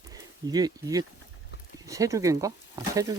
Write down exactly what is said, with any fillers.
이게 이게 세 주개인가? 아, 세 주개.